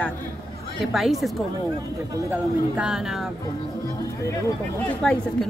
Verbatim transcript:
de países como República Dominicana, como Perú, como otros países que